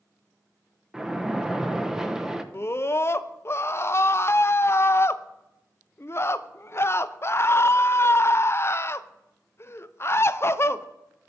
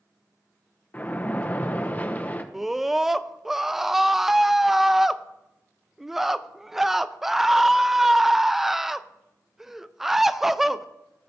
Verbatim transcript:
Oh! Ah! No! No! Ah! Oh!